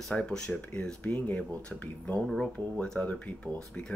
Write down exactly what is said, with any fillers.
Discipleship is being able to be vulnerable with other people, because